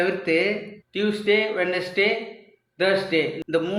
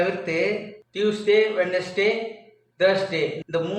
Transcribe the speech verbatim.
தவிர்த்து Tuesday, Wednesday, Thursday இந்த மூணு